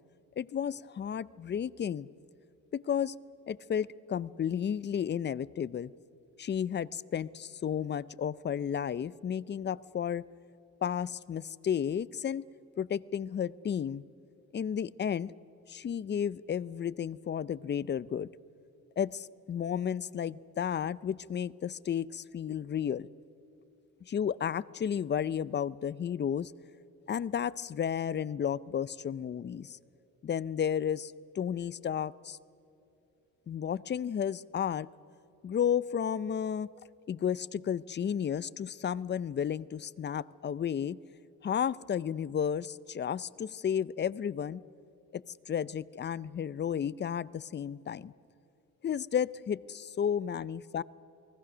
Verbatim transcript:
It was heartbreaking because it felt completely inevitable. She had spent so much of her life making up for past mistakes and protecting her team. In the end, she gave everything for the greater good. It's moments like that which make the stakes feel real. You actually worry about the heroes, and that's rare in blockbuster movies. Then there is Tony Stark's watching his arc grow from uh, egoistical genius to someone willing to snap away half the universe just to save everyone. It's tragic and heroic at the same time. His death hit so many fans